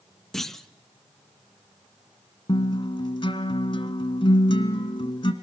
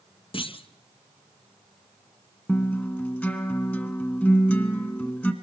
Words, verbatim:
(no speech)